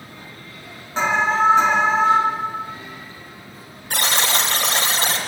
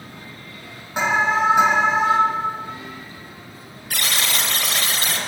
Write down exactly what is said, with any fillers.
(no speech)